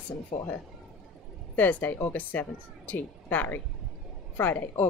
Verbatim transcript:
For her. Thursday, August seventh, T. Barry. Friday, August